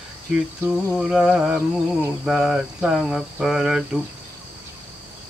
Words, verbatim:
Situra mu batang paradu